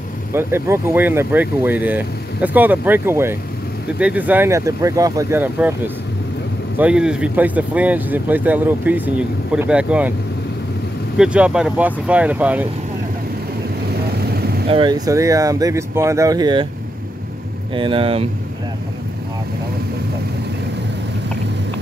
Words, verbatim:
but it broke away in the breakaway there. That's called a breakaway. They designed that to break off like that on purpose. Yep. So all you do is replace the flange and replace that little piece and you put it back on. Good job by the Boston Fire Department. All right, so they um they respawned out here, and um.